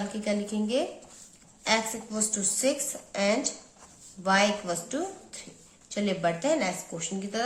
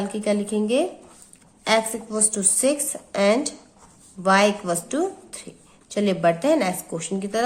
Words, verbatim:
की क्या लिखेंगे, x equals to six and y equals to three. चलिए बढ़ते हैं नेक्स्ट क्वेश्चन की तरफ।